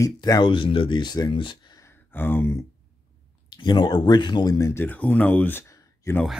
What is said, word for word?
eight thousand of these things, um, you know, originally minted. Who knows, you know,